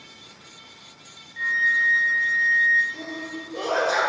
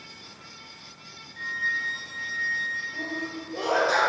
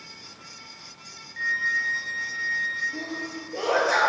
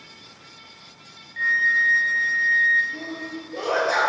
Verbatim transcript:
(no speech)